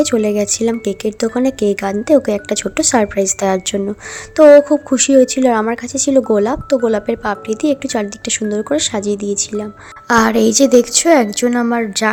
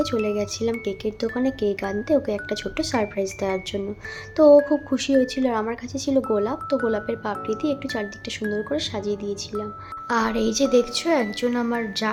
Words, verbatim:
চলে গেছিলাম কেকের দোকানে কেক আনতে, ওকে একটা ছোট্ট সারপ্রাইজ দেওয়ার জন্য। তো ও খুব খুশি হয়েছিল। আর আমার কাছে ছিল গোলাপ, তো গোলাপের পাপড়ি দিয়ে একটু চারদিকটা সুন্দর করে সাজিয়ে দিয়েছিলাম। আর এই যে দেখছো একজন আমার